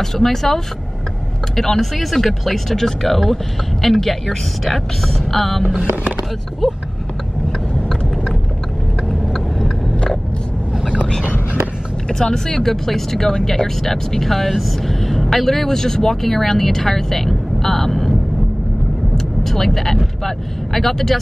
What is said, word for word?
with myself. It honestly is a good place to just go and get your steps. Um, because, ooh. Oh my gosh. It's honestly a good place to go and get your steps because I literally was just walking around the entire thing um, to like the end. But I got the desk